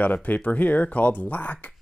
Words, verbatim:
Got a paper here called Lack.